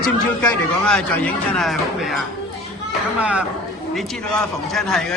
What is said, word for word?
中秋雞嚟講咧，就影真係好味啊！咁啊，你知道啊，逢親係